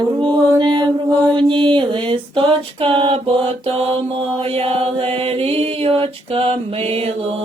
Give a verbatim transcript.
Рву, не врву ні листочка, бо то моя лелійочка мило.